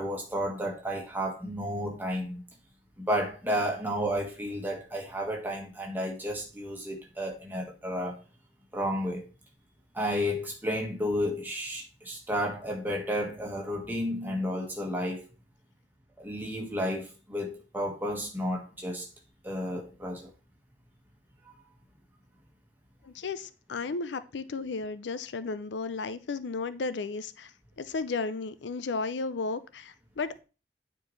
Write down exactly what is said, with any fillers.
I was thought that I have no time, but uh, now I feel that I have a time and I just use it uh, in a, uh wrong way. I explained to sh- start a better uh, routine and also life, live life with purpose, not just uh, pressure. Yes, I'm happy to hear. Just remember, life is not the race, it's a journey. Enjoy your work, but